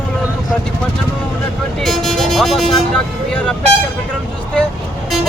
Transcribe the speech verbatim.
ప్రతిపక్షంలో ఉన్నటువంటి Babasaheb doctor BR Ambedkar విగ్రహం చూస్తే